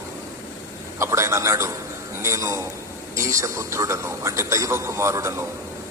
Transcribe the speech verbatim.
అప్పుడు ఆయన అన్నాడు, నేను ఈశపుత్రుడను, అంటే దైవ కుమారుడను,